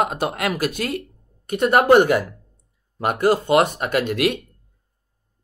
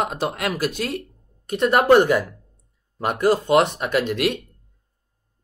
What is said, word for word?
atau M kecil, kita doublekan. Maka force akan jadi